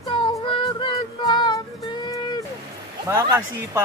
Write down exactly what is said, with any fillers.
Mga kasipa